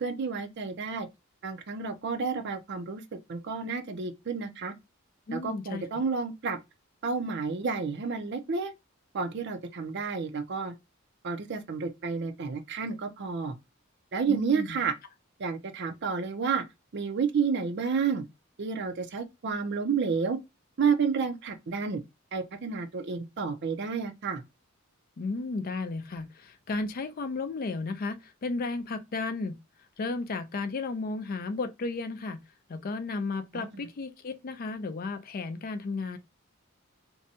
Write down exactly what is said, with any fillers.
พื่อนที่ไว้ใจได้บางครั้งเราก็ได้ระบายความรู้สึกมันก็น่าจะดีขึ้นนะคะอืมแล้วก็คงใช่ค่ะจะต้องลองปรับเป้าหมายใหญ่ให้มันเล็กๆพอที่เราจะทำได้แล้วก็พอที่จะสำเร็จไปในแต่ละขั้นก็พอแล้วออืย่างเนี้ยมค่ะอยากจะถามต่อเลยว่ามีวิธีไหนบ้างที่เราจะใช้ความล้มเหลวมาเป็นแรงผลักดันให้พัฒนาตัวเองต่อไปได้อะค่ะอืมได้เลยค่ะการใช้ความล้มเหลวนะคะเป็นแรงผลักดันเริ่มจากการที่เรามองหาบทเรียนค่ะแล้วก็นำมาปรับวิธีคิดนะคะหรือว่าแผนการทำงาน